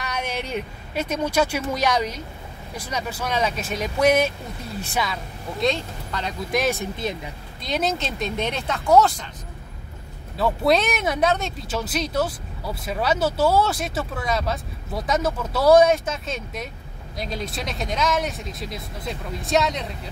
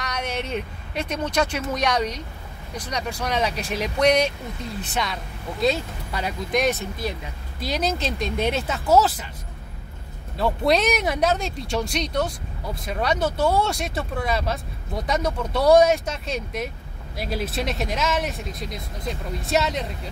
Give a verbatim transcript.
adherir. Este muchacho es muy hábil, es una persona a la que se le puede utilizar, ¿ok? Para que ustedes entiendan. Tienen que entender estas cosas. No pueden andar de pichoncitos observando todos estos programas, votando por toda esta gente en elecciones generales, elecciones, no sé, provinciales, regionales.